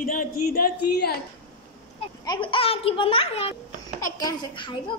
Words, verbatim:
Tidak, tidak, tidak. Em à, kì vào nát nha. Em càng sẽ khai